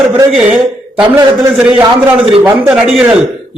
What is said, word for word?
பிறகு தமிழகத்திலும் சரி ஆந்திராவிலும் சரி வந்த நடிகர்கள்